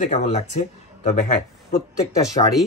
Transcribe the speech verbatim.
কেমন লাগছে। তবে হ্যাঁ, প্রত্যেকটা শাড়ি